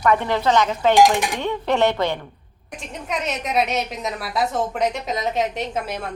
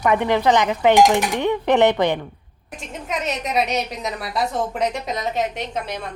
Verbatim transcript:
పది నిమిషాలు ఎక్స్ట్రా అయిపోయింది, ఫెయిల్ అయిపోయాను. చికెన్ కర్రీ అయితే రెడీ అయిపోయింది అనమాట. సో ఇప్పుడైతే పిల్లలకైతే ఇంకా మేము